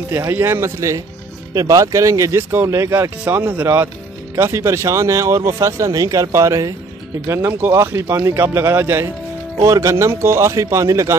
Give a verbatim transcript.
इंतहाई अहम मसले पे बात करेंगे जिसको लेकर किसान हज़रात काफ़ी परेशान हैं और वो फैसला नहीं कर पा रहे कि गन्नम को आखिरी पानी कब लगाया जाए और गन्नम को आखिरी पानी लगाने